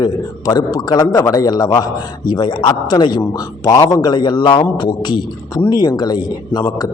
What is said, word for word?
பருப்பு கலந்த வடை அல்லவா? இவை அத்தனையும் பாவங்களை எல்லாம் போக்கி புண்ணியங்களை நமக்கு